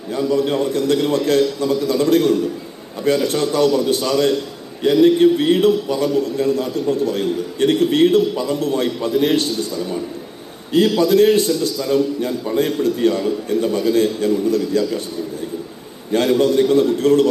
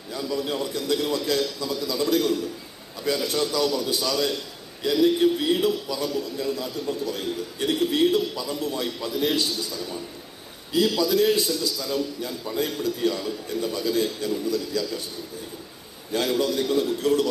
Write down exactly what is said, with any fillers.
ഞാൻ പറഞ്ഞു അവർക്ക് എന്തെങ്കിലുമൊക്കെ നമുക്ക് നടപടികളുണ്ട്. അപ്പോൾ ആ രക്ഷകർത്താവ് പറഞ്ഞു, സാറേ എനിക്ക് വീടും പറമ്പും, ഞാൻ നാട്ടിൻ പുറത്ത് പറയുന്നത്, എനിക്ക് വീടും പറമ്പുമായി പതിനേഴ് സെന്റ് സ്ഥലമാണ്. ഈ പതിനേഴ് സെന്റ് സ്ഥലം ഞാൻ പണയപ്പെടുത്തിയാണ് എൻ്റെ മകനെ ഞാൻ ഉന്നത വിദ്യാഭ്യാസത്തിന് അയക്കുന്നത്. ഞാൻ ഇവിടെ നിൽക്കുന്ന കുട്ടികളോട്